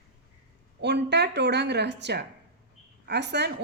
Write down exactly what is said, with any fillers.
ओंटा टोडांग रहचा आसन